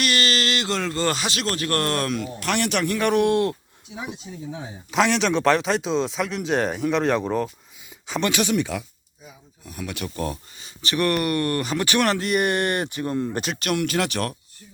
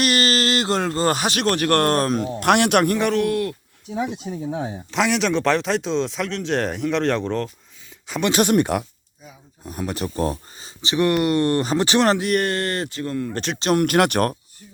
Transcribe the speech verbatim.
이걸 그 하시고 지금 어. 방현장 흰가루 진하게 치는 게 나아요. 방현장 그 바이오타이트 살균제 흰가루 약으로 한번 쳤습니까? 네, 한번 쳤어요. 어, 한번 쳤고 지금 한번 치고 난 뒤에 지금 며칠 좀 지났죠?